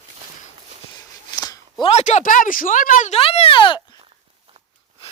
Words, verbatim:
Ulan köpeğe bir şey olmadı değil mi?